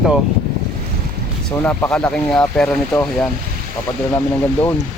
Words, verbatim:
ito. So napakalaking uh, pera nito. Yan, papadala namin hanggang doon.